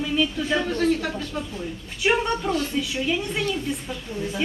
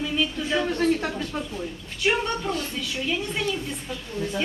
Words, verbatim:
иметь туда доступа. Вы за них так беспокоитесь? В чем вопрос еще? Я не за них беспокоюсь.